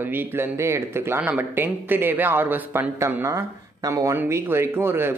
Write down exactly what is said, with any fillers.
வீட்டிலேருந்தே எடுத்துக்கலாம். நம்ம டென்த்து டேவே ஹார்வெஸ்ட் பண்ணிட்டோம்னா நம்ம ஒன் வீக் வரைக்கும் ஒரு